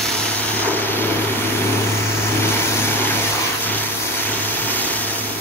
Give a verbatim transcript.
(no speech)